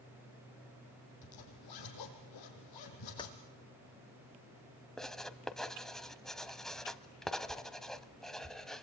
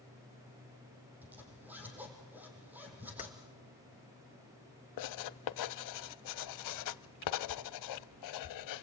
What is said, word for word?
(no speech)